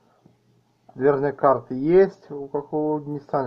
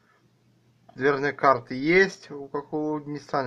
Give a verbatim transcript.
Дверная карта есть у какого Дагестана?